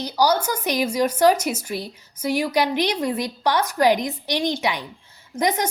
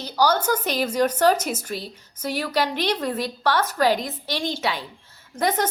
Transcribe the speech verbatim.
It also saves your search history so you can revisit past queries anytime. This is